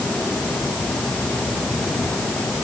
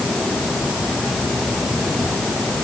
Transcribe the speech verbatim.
(no speech)